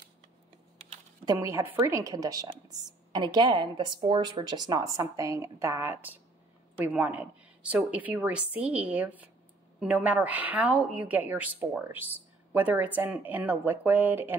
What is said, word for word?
then we had fruiting conditions. And again, the spores were just not something that we wanted. So if you receive, no matter how you get your spores, whether it's in, in the liquid, in